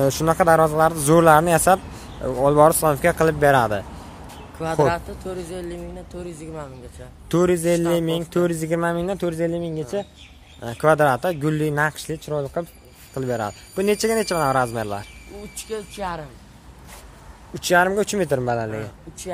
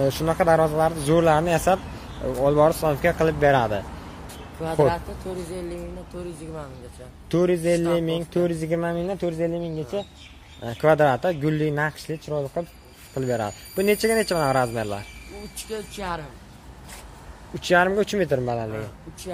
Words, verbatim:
Shunaqa darvozalarni zo'rlarini yasab olib borib sotuvga qilib beradi. Kvadrati to'rt yuz ellik mingdan to'rt yuz yigirma minggacha. to'rt yuz ellik ming, to'rt yuz yigirma mingdan to'rt yuz ellik minggacha kvadrati gulli, naqshli, chiroyli qilib qilib beradi. Bu nechaga necha mana razmerlar? uch ga uch yarim. uch yarim ga uch metr balandligi.